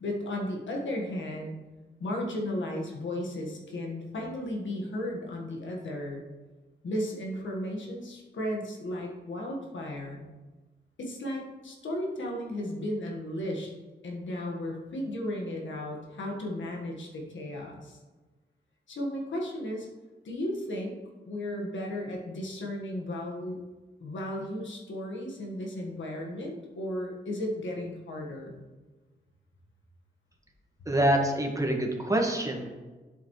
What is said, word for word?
But on the other hand, marginalized voices can finally be heard on the other. Misinformation spreads like wildfire. It's like storytelling has been unleashed and now we're figuring it out how to manage the chaos. So, my question is, do you think we're better at discerning value, value stories in this environment, or is it getting harder? That's a pretty good question.